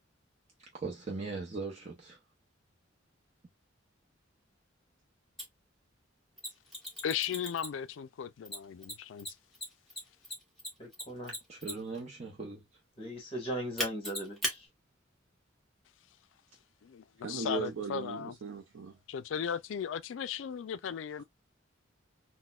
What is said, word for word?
خواستم یه هزار شد. بشینی من بهتون کد بدم اگه میخواین. فکر کنم چرا نمیشین خودت؟ رئیس جنگ زنگ زده بهش. سرک فقط چطوری آتی؟ آتی بشین میگه پلیر